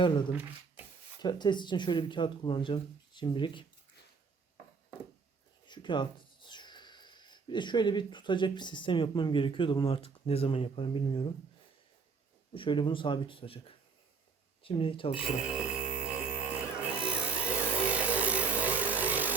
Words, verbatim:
ayarladım. Test için şöyle bir kağıt kullanacağım şimdilik. Şu kağıt. Bir de şöyle bir tutacak bir sistem yapmam gerekiyor da bunu artık ne zaman yaparım bilmiyorum. Şöyle bunu sabit tutacak. Şimdi çalıştıralım.